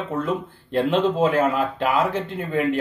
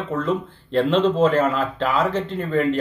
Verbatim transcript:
കൊള്ളും എന്നതുപോലെയാണ് ആ ടാർഗറ്റിന് വേണ്ടി